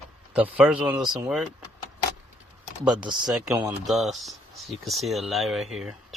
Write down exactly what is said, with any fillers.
The first one doesn't work, but the second one does. So you can see the light right here.